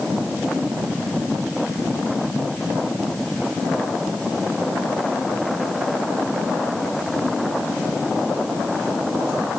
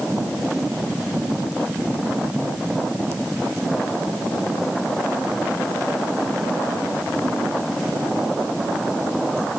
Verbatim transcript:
(no speech)